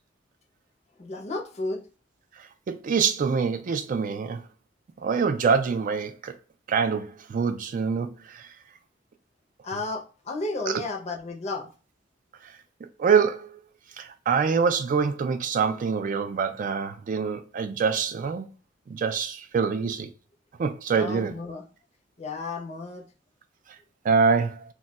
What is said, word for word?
Yeah, not food. It is to me. It is to me. Why are you judging my k- kind of foods? You know. Uh, a little, yeah, but with love. Well, I was going to make something real, but uh, then I just, you know, just feel lazy, so I didn't. Oh, yeah, mood. Hi.